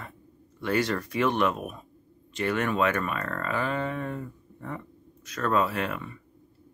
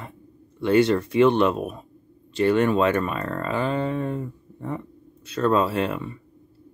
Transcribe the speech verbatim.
Laser field level. Jalen Weidermeyer. I'm not sure about him.